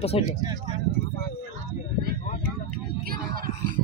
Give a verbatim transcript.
সাইডে